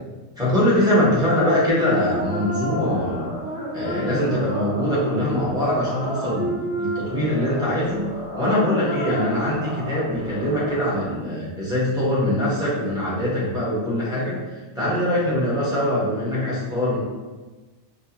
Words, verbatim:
فكل دي زي ما اتفقنا بقى كده منظومة آآ لازم تبقى موجودة كلّها مع بعض عشان توصل للتطوير اللي أنت عايزه، وأنا باقول لك إيه، يعني أنا عندي كتاب بيكلّمك كده عن ال إزاي تطوّر من نَفْسك ومن عاداتك بقى وكل حاجة، تعالَ إيه رأيك نبقى نقراه سوا بما إنّك عايز تطوّر